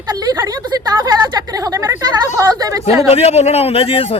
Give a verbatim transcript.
ਕੱਲੀ ਖੜੀਆਂ ਤੁਸੀਂ ਤਾਂ ਫੇਰਾ ਚੱਕ ਰਹੇ ਹੋਗੇ ਮੇਰੇ ਘਰ ਵਾਲਾ ਫੌਜ ਦੇ ਵਿੱਚ ਇਹਨੂੰ ਵਧੀਆ ਬੋਲਣਾ ਹੁੰਦਾ ਜੀ। ਇਸ